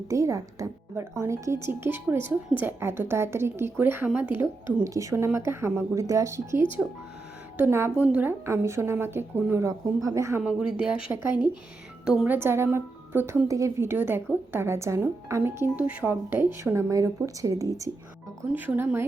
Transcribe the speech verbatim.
দিতেই রাখতাম। আবার অনেকেই জিজ্ঞেস করেছো যে এত তাড়াতাড়ি কি করে হামা দিল, তুমি কি সোনামাকে হামাগুড়ি দেওয়া শিখিয়েছো? তো না বন্ধুরা, আমি সোনামাকে কোনো রকমভাবে হামাগুড়ি দেওয়া শেখাইনি। তোমরা যারা আমার প্রথম থেকে ভিডিও দেখো তারা জানো আমি কিন্তু সবটাই সোনামায়ের ওপর ছেড়ে দিয়েছি। তখন সোনামায়